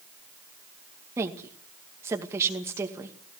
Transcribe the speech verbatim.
"Thank you," said the fisherman stiffly.